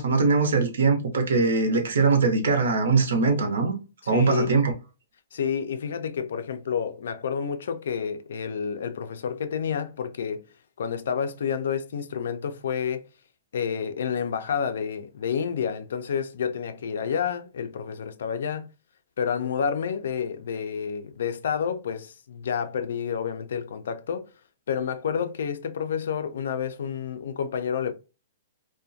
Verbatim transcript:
o no tenemos el tiempo, pues, que le quisiéramos dedicar a un instrumento, ¿no? O a un Sí, pasatiempo. sí, y fíjate que, por ejemplo, me acuerdo mucho que el, el profesor que tenía, porque cuando estaba estudiando este instrumento fue eh, en la embajada de, de India, entonces yo tenía que ir allá, el profesor estaba allá, pero al mudarme de, de, de estado, pues ya perdí obviamente el contacto, pero me acuerdo que este profesor, una vez un, un compañero le